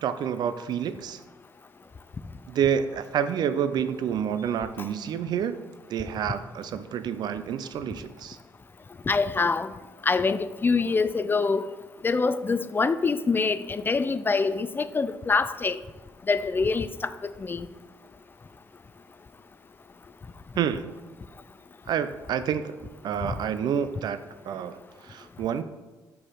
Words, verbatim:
Talking about Felix, they have you ever been to Modern Art Museum here? They have uh, some pretty wild installations. I have. I went a few years ago. There was this one piece made entirely by recycled plastic that really stuck with me. Hmm. I I think uh, I know that uh, one.